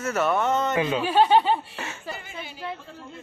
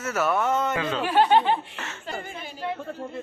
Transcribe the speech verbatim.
rồi.